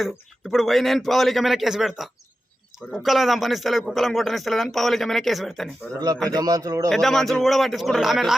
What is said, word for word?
ఇప్పుడు పోయి నేను పవలిక మీద కేసు పెడతా. కుక్కలను సంపాదిస్తలేదు, కుక్కలను కొట్టనిస్తలేదు అని పవలిక మీద కేసు పెడతాను. పెద్ద మనుషులు కూడా పట్టించుకుంటారు. ఆమె